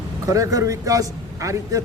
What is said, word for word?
ખરેખર વિકાસ આ રીતે